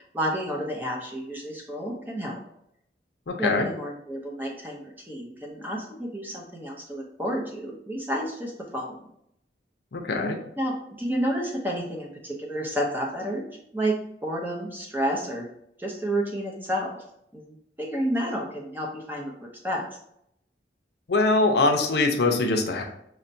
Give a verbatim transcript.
Logging onto the apps you usually scroll can help. Building Okay. a more enjoyable nighttime routine can also give you something else to look forward to besides just the phone. Okay. Now, do you notice if anything in particular sets off that urge, like boredom, stress, or just the routine itself? And figuring that out can help you find what works best. Well, honestly, it's mostly just that.